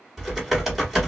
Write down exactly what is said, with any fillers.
(no speech)